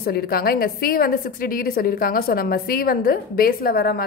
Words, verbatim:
சொல்லிருக்காங்க. இங்க C வந்து sixty டிகிரி சொல்லிருக்காங்க. சோ நம்ம C வந்து பேஸ்ல வர